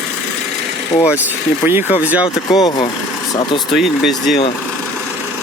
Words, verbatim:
Ось, і поїхав, взяв такого, а то стоїть без діла.